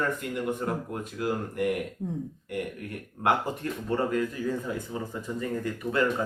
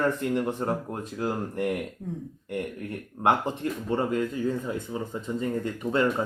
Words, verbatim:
할 수 있는 것을 갖고 음. 지금 예, 음. 예, 이게 막 어떻게 뭐라고 해야죠? 유엔사가 있음으로써 전쟁에 대해 도발을